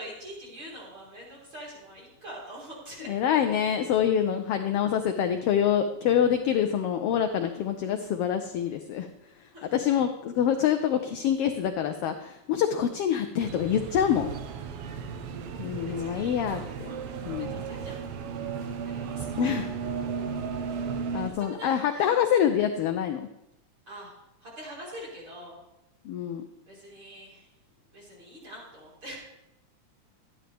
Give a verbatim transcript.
いちいち言うのもめんどくさいし、まあいいかと思って。偉いね、そういうの貼り直させたり許容許容できるそのおおらかな気持ちが素晴らしいです。私もそういうとこ神経質だからさ、もうちょっとこっちに貼ってとか言っちゃうもん。うん、まあいいや。うん、あ、そう、あ、貼って剥がせるやつじゃないの？あ、貼って剥がせるけど、うん、別に別にいいなと思って。